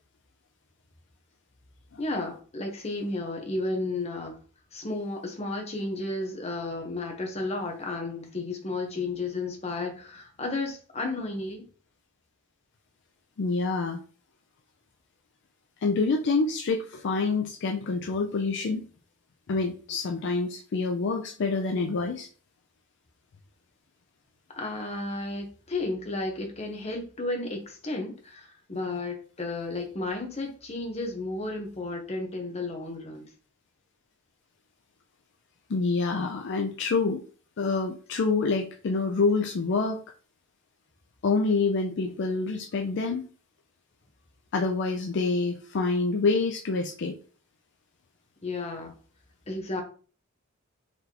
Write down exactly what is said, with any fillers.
Yeah, like same here. Even uh, small small changes uh, matters a lot, and these small changes inspire others unknowingly. Yeah. And do you think strict fines can control pollution? I mean, sometimes fear works better than advice. I think like it can help to an extent, but uh, like mindset change is more important in the long run. Yeah, and true. Uh, true, like, you know, rules work only when people respect them. Otherwise, they find ways to escape. Yeah, exactly.